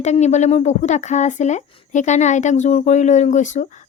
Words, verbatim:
আইতাক নিবলৈ মোৰ বহুত আশা আছিলে, সেইকাৰণে আইতাক জোৰ কৰি লৈ গৈছোঁ।